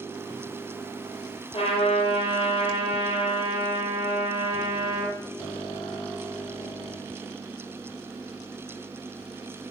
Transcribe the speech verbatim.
(no speech)